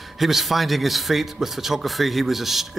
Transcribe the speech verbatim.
He was finding his feet with photography. He was a